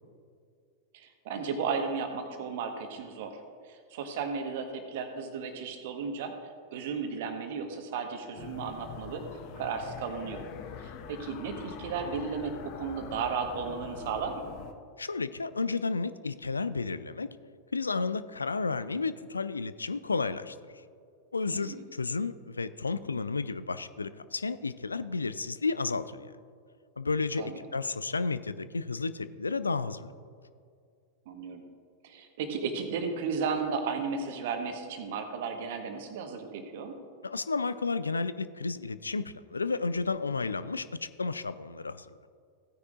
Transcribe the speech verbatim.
Bence bu ayrımı yapmak çoğu marka için zor. Sosyal medyada tepkiler hızlı ve çeşitli olunca özür mü dilenmeli yoksa sadece çözüm mü anlatmalı kararsız kalınıyor. Peki net ilkeler belirlemek bu konuda daha rahat olmalarını sağlar mı? Şöyle ki önceden net ilkeler belirlemek kriz anında karar vermeyi ve tutarlı iletişimi kolaylaştırır. Özür, çözüm ve ton kullanımı gibi başlıkları kapsayan ilkeler belirsizliği azaltır yani. Böylece Tabii, ekipler sosyal medyadaki hızlı tepkilere daha hazırlıklı olur. anlıyorum. Peki ekiplerin kriz anında aynı mesajı vermesi için markalar genelde nasıl bir hazırlık yapıyor? Ya aslında markalar genellikle kriz iletişim planları ve önceden onaylanmış açıklama şablonları hazırlar.